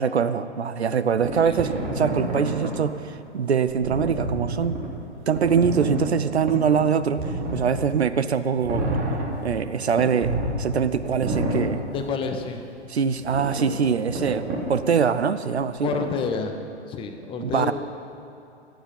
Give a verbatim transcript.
Recuerdo, vale, ya recuerdo. Es que a veces, ¿sabes? Con los países estos de Centroamérica, como son tan pequeñitos y entonces están uno al lado de otro, pues a veces me cuesta un poco eh, saber eh, exactamente cuál es el que... ¿De cuál es? Sí. Sí, ah, sí, sí, ese Ortega, ¿no? Se llama así. Ortega, sí. Ortega. Va.